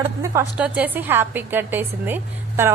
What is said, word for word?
First వచ్చేసి happy కట్టేసింది. తర్వాత